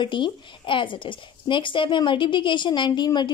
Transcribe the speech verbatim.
Thirteen as it is. Next step है multiplication, nineteen multi